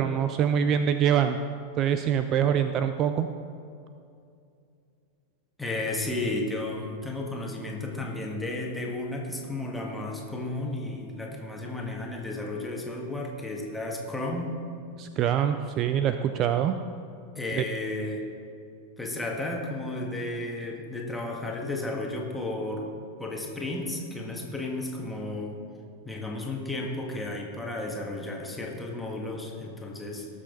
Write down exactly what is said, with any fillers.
no sé muy bien de qué van. Entonces, si me puedes orientar un poco. Eh, sí, yo tengo conocimiento también de, de una que es como la más común y la que más se maneja en el desarrollo de software, que es la Scrum. Scrum, sí, la he escuchado. De- Eh, pues trata como de, de trabajar el desarrollo por, por sprints, que un sprint es como, digamos, un tiempo que hay para desarrollar ciertos módulos. Entonces,